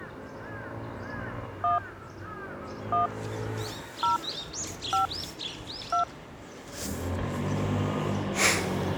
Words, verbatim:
(no speech)